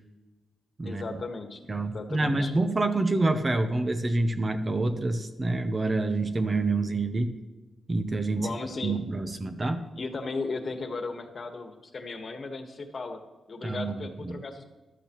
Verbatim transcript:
né? Exatamente, Legal. Ah, mas exatamente. bom falar contigo, Rafael. Vamos ver se a gente marca outras, né? Agora a gente tem uma reuniãozinha ali, então a gente se Vamos vê numa sim. próxima, tá? E eu também eu tenho que ir agora ao mercado buscar minha mãe, mas a gente se fala. E Tá obrigado por, por bom. trocar essas